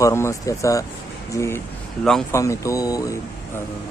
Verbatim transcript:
performance त्याचा जे long form आहे तो